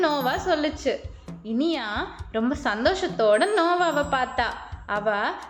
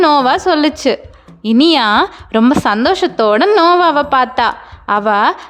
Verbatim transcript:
நோவா சொல்லுச்சு. இனியா ரொம்ப சந்தோஷத்தோட நோவாவை பார்த்தா. அவ